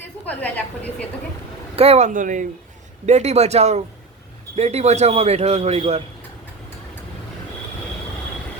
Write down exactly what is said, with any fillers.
શું કર્યું આજ આખો દિવસ? એ તો કે કઈ વાંધો નહીં, બેટી બચાવ બેટી બચાવમાં બેઠો થોડીક વાર.